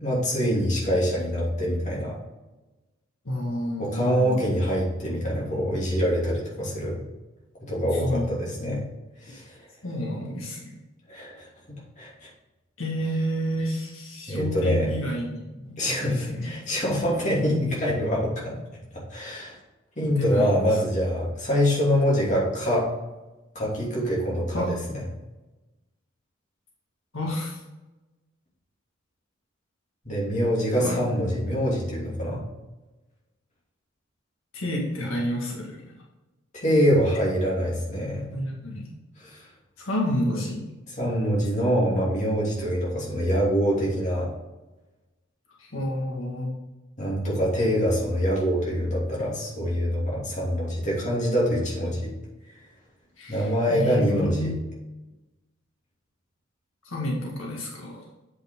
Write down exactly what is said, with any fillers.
まあ、ついに司会者になってみたいな、うーこう棺桶にん。入ってみたいな、こう、いじられたりとかすることが多かったはですね。そうなんですね。えー、えっ商店以とね、外にしですね。商店以外はわかんないな。ヒン出トは、ないです。まずじゃあ、最初の文字がか、かきくけこのかでか、すね。あ、で、名字がはい。さん文字。名字っていうのかな。手って入ります？手は入らないですね。入らない。三文字。さん文字の、まあ、名字というのか、その屋号的な、あー、なんとか手がその屋号というんだったら、そういうのがさん文字で、漢字だといち文字。名前がに文字。えー、か、亀とかですか？